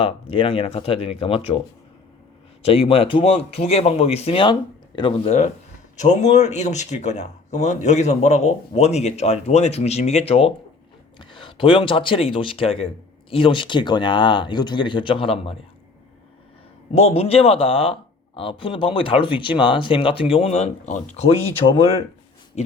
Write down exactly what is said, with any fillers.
얘랑 얘랑 같아야 되니까 맞죠? 자, 이게 뭐야? 두 번, 두 개의 방법이 있으면 여러분들 점을 이동시킬 거냐? 그러면 여기서는 뭐라고? 원이겠죠. 아니, 원의 중심이겠죠. 도형 자체를 이동시켜야 이동시킬 거냐? 이거 두 개를 결정하란 말이야. 뭐 문제마다 어, 푸는 방법이 다를 수 있지만 선생님 같은 경우는 어, 거의 점을